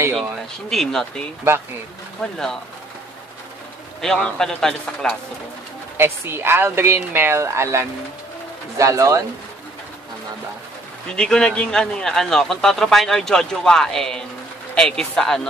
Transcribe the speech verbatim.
Ayun. Hindi na, te. Bakit? Wala. Ayoko oh. palo-talo sa klase ko. Eh si Aldrin Mel Alanzalon? Tama ba? Hindi ko naging ano yan, ano, kung tatropahin or jojowain, eh, kisa ano,